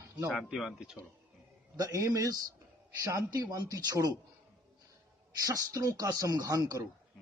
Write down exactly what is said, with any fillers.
No. Shantivanti Chodo. The aim is Shantivanti Chodo. शस्त्रों का समघान करो.